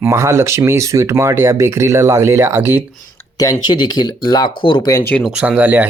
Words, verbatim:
Mahalakshmi sweet mart या बेकरीला लागलेल्या आगीत त्यांचे देखील लाखो रुपयांचे नुकसान झाले आहे।